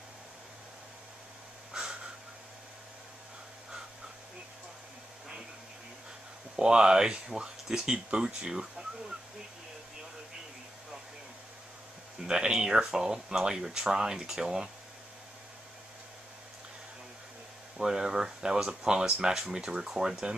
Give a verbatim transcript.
Why? Why did he boot you? That ain't your fault. Not like you were trying to kill him. Whatever. That was a pointless match for me to record then.